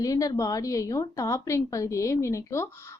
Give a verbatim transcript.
cylinder பாடியையும் top ring பகுதியையும் இணைக்கும்